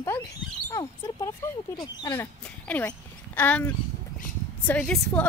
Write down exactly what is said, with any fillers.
Bug? Oh, is it a butterfly or beetle? I don't know. Anyway, um, so this vlog